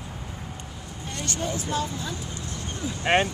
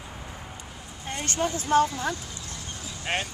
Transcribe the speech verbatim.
Ich mache das mal auf dem Hand. And